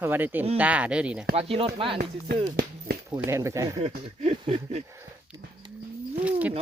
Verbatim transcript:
เพราะว่าได้เต็มตาเด้อดีนะว่าขี่รถมานี่ซื่อๆพูดเล่นไปใช่